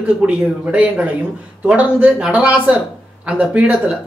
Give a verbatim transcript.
இருக்கக்கூடிய விடயங்களையும் தொடர்ந்து நடராசர் அந்த பீடத்துல